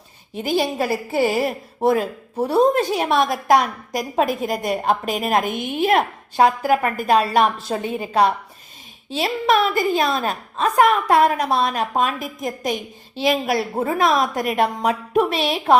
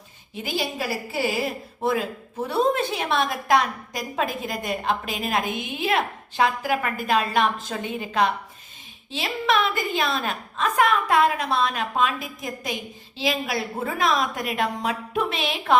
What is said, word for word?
இது எங்களுக்கு ஒரு புது விஷயமாகத்தான் தென்படுகிறது அப்படின்னு நிறைய சாஸ்திர பண்டிதாள்லாம் சொல்லியிருக்கா. எம்மாதிரியான அசாதாரணமான பாண்டித்யத்தை எங்கள் குருநாதரிடம் மட்டுமே